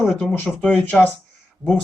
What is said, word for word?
тому що в той час був